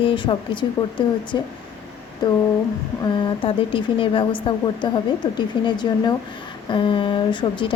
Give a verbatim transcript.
সব কিছুই করতে হচ্ছে। তো তাদের টিফিনের ব্যবস্থাও করতে হবে। তো টিফিনের জন্যও সবজিটা